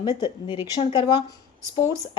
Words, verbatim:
નિયમિત નિરીક્ષણ કરવા, સ્પોર્ટ્સ